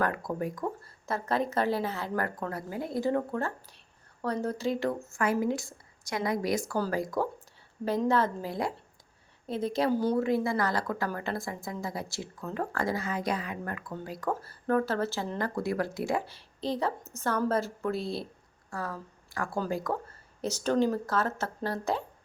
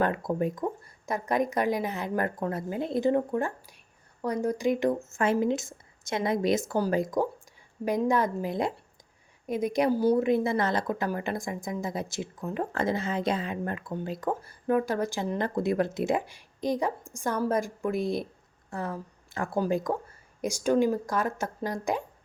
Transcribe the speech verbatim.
ಮಾಡ್ಕೋಬೇಕು. ತರಕಾರಿ ಕಡಲೆನ ಆ್ಯಡ್ ಮಾಡ್ಕೊಂಡಾದ್ಮೇಲೆ ಇದನ್ನು ಕೂಡ ಒಂದು ತ್ರೀ ಟು ಫೈವ್ ಮಿನಿಟ್ಸ್ ಚೆನ್ನಾಗಿ ಬೇಯಿಸ್ಕೊಬೇಕು. ಬೆಂದಾದಮೇಲೆ ಇದಕ್ಕೆ ಮೂರರಿಂದ ನಾಲ್ಕು ಟೊಮೆಟೊನ ಸಣ್ಣ ಸಣ್ಣದಾಗಿ ಹಚ್ಚಿಟ್ಕೊಂಡು ಅದನ್ನು ಹಾಗೆ ಆ್ಯಡ್ ಮಾಡ್ಕೊಬೇಕು. ನೋಡ್ತಾ ಇರ್ಬೋದು ಚೆನ್ನಾಗಿ ಕುದಿ ಬರ್ತಿದೆ. ಈಗ ಸಾಂಬಾರು ಪುಡಿ ಹಾಕ್ಕೊಬೇಕು. ಎಷ್ಟು ನಿಮಗೆ ಖಾರದ ತಕ್ಕಂತೆ